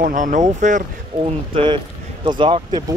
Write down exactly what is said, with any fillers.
von Hannover und äh, da sagte